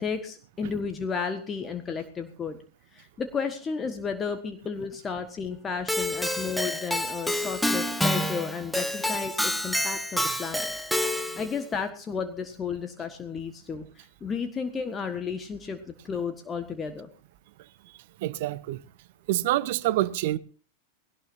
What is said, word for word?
ethics, individuality, and collective good. The question is whether people will start seeing fashion as more than a short lived pleasure and recognize its impact on the planet. I guess that's what this whole discussion leads to, rethinking our relationship with clothes altogether. Exactly. It's not just about change.